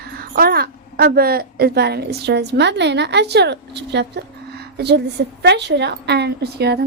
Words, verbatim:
और हाँ, अब इस बारे में स्ट्रेस मत लेना। अच्छा चलो चुपचाप से जल्दी से फ्रेश हो जाओ एंड उसके बाद